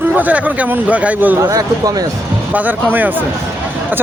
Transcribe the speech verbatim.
বাজার এখন কেমন গাই গরু? একটু কমে আছে, বাজার কমে আছে।